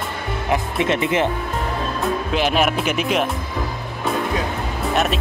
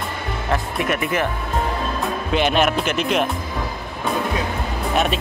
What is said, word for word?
S tiga tiga B N R tiga tiga R tiga